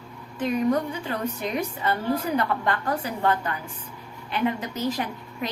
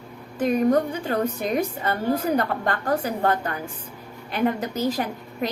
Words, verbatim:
To remove the trousers, um, loosen the buckles and buttons, and have the patient